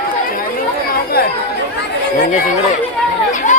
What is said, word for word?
Nunggu sendiri.